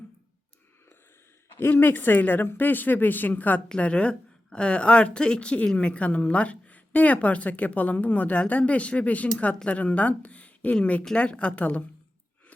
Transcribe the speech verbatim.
İlmek sayılarım beş ve beşin katları artı iki ilmek hanımlar. Ne yaparsak yapalım bu modelden beş ve beşin katlarından ilmekler atalım.